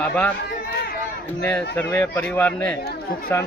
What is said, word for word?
આભાર. એમને સર્વે પરિવારને સુખ શાંતિ